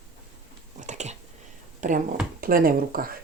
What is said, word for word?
Отаке. Прямо плене в руках.